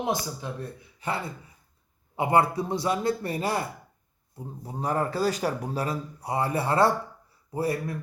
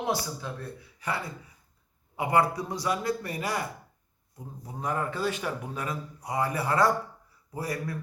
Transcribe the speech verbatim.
olmasın tabii. Yani abarttığımı zannetmeyin ha. Bunlar arkadaşlar, bunların hali harap. Bu emmim